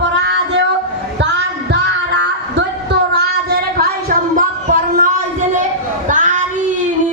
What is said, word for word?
রাজেও তার দ্বারা দৈত্য রাজের ভয় সম্ভবপর নয় জেনে তারই